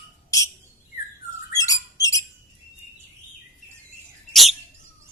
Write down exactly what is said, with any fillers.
(no speech)